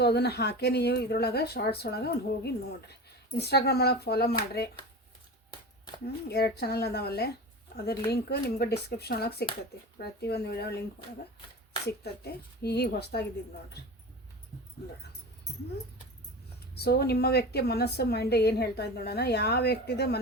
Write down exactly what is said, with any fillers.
So ಅದನ್ನು ಹಾಕಿ ನೀವು ಇದ್ರೊಳಗೆ ಶಾರ್ಟ್ಸ್ ಒಳಗೆ ಒಂದು ಹೋಗಿ ನೋಡಿರಿ. ಇನ್ಸ್ಟಾಗ್ರಾಮ್ ಒಳಗೆ ಫಾಲೋ ಮಾಡಿರಿ. ಎರಡು ಚಾನಲ್ ಅದಾವಲ್ಲೇ, ಅದ್ರ ಲಿಂಕ್ ನಿಮ್ಗೆ ಡಿಸ್ಕ್ರಿಪ್ಷನ್ ಒಳಗೆ ಸಿಗ್ತೈತಿ. ಪ್ರತಿಯೊಂದು ವಿಡಿಯೋ ಲಿಂಕ್ ಒಳಗೆ ಸಿಗ್ತೈತಿ. ಈಗ ಹೊಸದಾಗಿದ್ದು ನೋಡಿರಿ. ಸೊ ನಿಮ್ಮ ವ್ಯಕ್ತಿಯ ಮನಸ್ಸು ಮೈಂಡ್ ಏನು ಹೇಳ್ತಾ ಇದ್ದು ನೋಡೋಣ. ಯಾವ ವ್ಯಕ್ತಿದೆ ಮನ